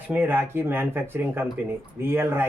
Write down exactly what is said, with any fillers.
Lakshmi Rakhi manufacturing company, VL Rakhi.